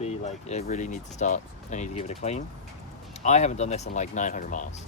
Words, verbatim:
be like, it really needs to start, I need to give it a clean. I haven't done this on like nine hundred miles.